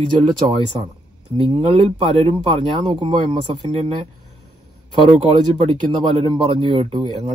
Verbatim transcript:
ഇൻഡിവിജ്വലിന്റെ choice ആണ്. നിങ്ങളിൽ പലരും പറഞ്ഞാൽ നോക്കുമ്പോൾ എം എസ് എഫിന്റെ തന്നെ ഫറൂഖ് കോളേജിൽ പഠിക്കുന്ന പലരും പറഞ്ഞു കേട്ടു